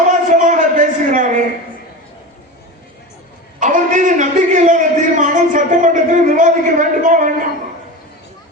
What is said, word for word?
ஆபாசமாக பேசுகிறார்கள். அவர் மீது நம்பிக்கை இல்லாத தீர்மானம் சட்டமன்றத்தில் விவாதிக்க வேண்டுமா வேண்டாமா?